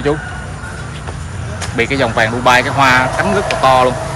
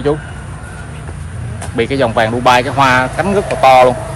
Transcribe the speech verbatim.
chú. Bị cái dòng vàng Dubai, cái hoa cánh rất là to luôn.